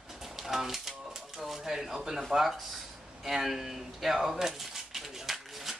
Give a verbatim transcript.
Um, so I'll go ahead and open the box, and yeah, I'll go ahead and put it over here.